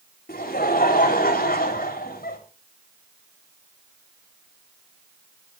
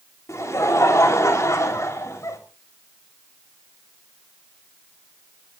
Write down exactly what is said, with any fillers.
(no speech)